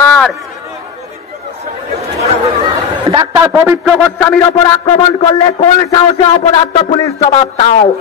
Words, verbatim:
Doctor পবিত্র গোস্বামীর ওপর আক্রমণ করলে কোন সাহসে অপরাধ পুলিশ জবাব দাও।